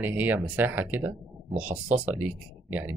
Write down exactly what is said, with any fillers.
هي مساحة كده مخصصة ليك، يعني